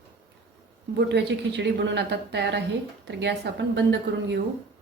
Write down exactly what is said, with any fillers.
बुटव्याची खिचडी बनवून आता तयार आहे. तर गॅस आपण बंद करून घेऊ.